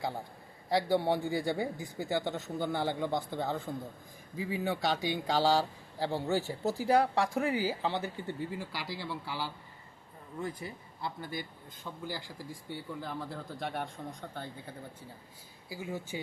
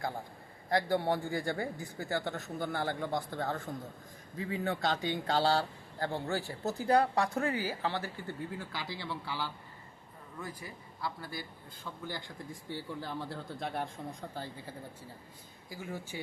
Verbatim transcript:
Colour একদম মন জুড়িয়ে যাবে। ডিসপ্লেতে এতটা সুন্দর না লাগলেও বাস্তবে আরও সুন্দর, বিভিন্ন কাটিং কালার এবং রয়েছে। প্রতিটা পাথরেরই আমাদের কিন্তু বিভিন্ন কাটিং এবং কালার রয়েছে। আপনাদের সবগুলো একসাথে ডিসপ্লে করলে আমাদের হয়তো জায়গার সমস্যা, তাই দেখাতে পাচ্ছি না। এগুলি হচ্ছে